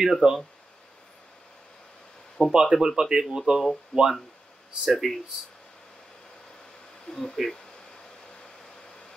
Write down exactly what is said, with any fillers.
na to, compatible pati auto one settings. Okay.